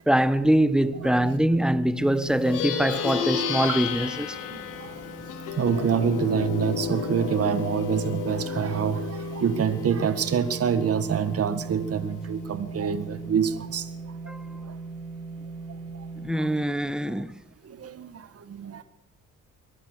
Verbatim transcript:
primarily with branding and visuals identify for the small businesses. Oh, graphic design, that's so creative. I'm always impressed by how you can take abstract ideas and translate them into compelling visuals. Mm,